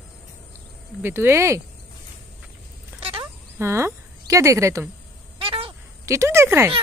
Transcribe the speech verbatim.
बेटुए, हाँ क्या देख रहे तुम? टीटू देख रहे?